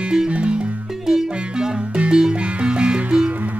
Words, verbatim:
(no speech)